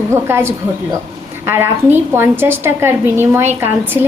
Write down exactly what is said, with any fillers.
শুভ কাজ ঘটল। আর আপনি পঞ্চাশ টাকার বিনিময়ে কাঁদছিলেন